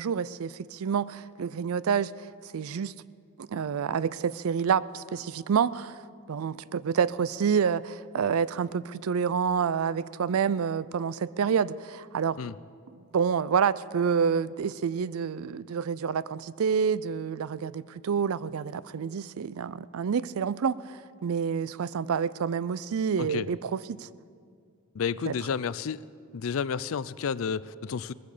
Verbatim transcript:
jour. Et si effectivement le grignotage, c'est juste euh, avec cette série-là spécifiquement, bon, tu peux peut-être aussi euh, euh, être un peu plus tolérant euh, avec toi-même euh, pendant cette période. Alors, Mmh. bon, euh, voilà, tu peux essayer de, de réduire la quantité, de la regarder plus tôt, la regarder l'après-midi, c'est un, un excellent plan. Mais sois sympa avec toi-même aussi et, OK. et profite Bah, écoute, déjà d'être. merci déjà merci en tout cas de de ton soutien.